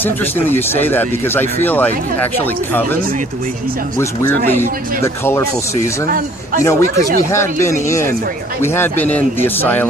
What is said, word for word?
It's interesting that you say that because I feel like actually Coven was weirdly the colorful season. You know, we because we had been in we had been in the Asylum